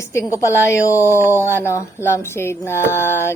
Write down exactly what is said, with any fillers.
Testing ko pala yung ano, lampshade na